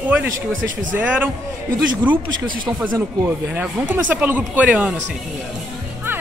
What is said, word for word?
escolhas que vocês fizeram e dos grupos que vocês estão fazendo cover, né? Vamos começar pelo grupo coreano, assim, primeiro.